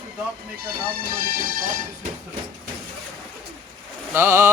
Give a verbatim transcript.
Dağıtmayın, namluları gelip dağıtmışsınız.